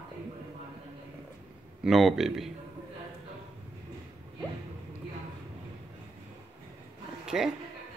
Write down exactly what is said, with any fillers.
No, baby. Okay?